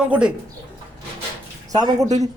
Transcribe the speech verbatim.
कुठे साबण कुठे